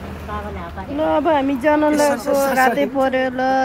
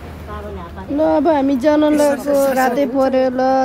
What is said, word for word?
अब हामी जान लागेको रातै पर्यो ल